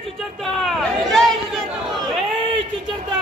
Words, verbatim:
जनता